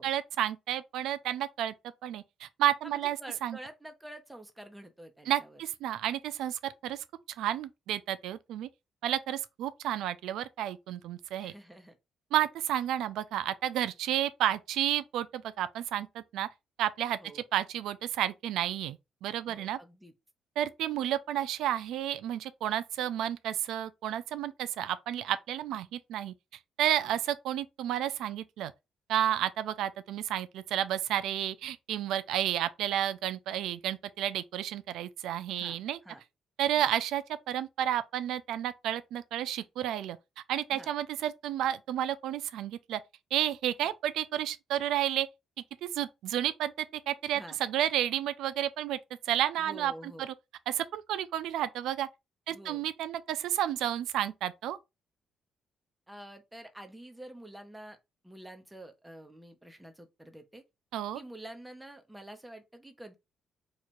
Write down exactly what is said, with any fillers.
नकळत सांगताय, पण अ, त्यांना कळतं पण आहे. मग आता हां, मला म्हणजे असं कळ सांगा कळत-नकळत संस्कार घडतोय त्यांच्यावर. नक्कीच ना आणि ते संस्कार खरंच खूप छान देतात आहे हो तुम्ही. मला खरंच खूप छान वाटलं बरं का ऐकून तुमचं हे. मग आता सांगा ना, बघा आता घरचे पाची बोटं बघा आपण सांगतात ना, का आपल्या हो, हाताचे पाची बोटं सारखे नाहीये, बरोबर हो. ना? अगदीच. तर ते मुलं पण असे आहे म्हणजे कोणाचं मन कसं, कोणाचं मन कसं आपण आपल्याला माहीत नाही. तर असं कोणी तुम्हाला सांगितलं का आता बघा आता तुम्ही सांगितलं चला बसा रे, टीमवर्क आहे आपल्याला गणप हे गणपतीला डेकोरेशन करायचं हां, आहे, नाही का? हां. तर हं. अशाच्या परंपरा आपण त्यांना कळत-नकळत शिकू राहिलं आणि हां. त्याच्यामध्ये जर तुम्हा तुम्हाला कोणी सांगितलं, "ए, हे काय प डेकोरेशन करू राहिले? ही किती जु जुनी पद्धत आहे काहीतरी आता हां. सगळं रेडीमेड वगैरे पण भेटतं. चला ना हो, आणू आपण हो. करू." असं पण कोणी-कोणी राहतं बघा. तर हो. तुम्ही त्यांना कसं समजावून सांगतात ओ? अ, तर आधी जर मुलांना मुलांचं अ, मी प्रश्नाचं उत्तर देते, की हो, मुलांना ना मला असं वाटतं, की कध